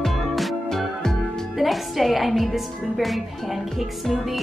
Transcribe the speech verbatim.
The next day I made this blueberry pancake smoothie.